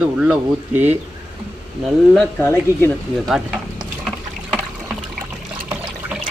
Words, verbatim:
உள்ளே ஊற்றி நல்லா கலக்கிக்கணும். இங்கே காட்டு